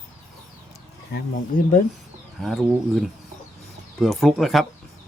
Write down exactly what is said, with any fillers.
หามองอื่นเบิ้งหารูอื่นเผื่อฟลุกนะครับ